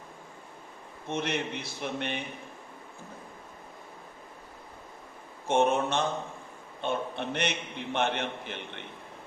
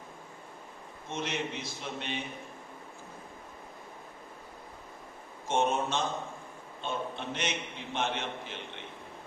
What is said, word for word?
पूरे विश्व में कोरोना और अनेक बीमारियां फैल रही हैं।